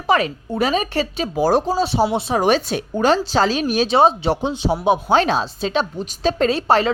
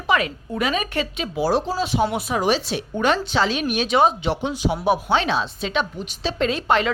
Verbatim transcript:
পারেন উড়ানের ক্ষেত্রে বড় কোনো সমস্যা রয়েছে। উড়ান চালিয়ে নিয়ে যাওয়া যখন সম্ভব হয় না, সেটা বুঝতে পেরেই পাইলট